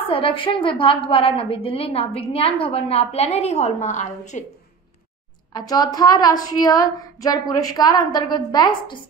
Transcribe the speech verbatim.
સંરક્ષણ વિભાગ દ્વારા નવી દિલ્હીના વિજ્ઞાન ભવનના પ્લેનરી હોલમાં આયોજિત આ ચોથા રાષ્ટ્રીય જળ પુરસ્કાર અંતર્ગત બેસ્ટ